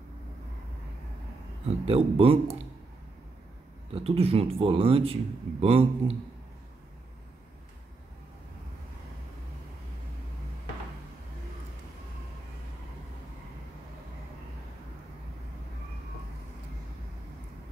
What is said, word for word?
Até o banco. Tá tudo junto. Volante, banco.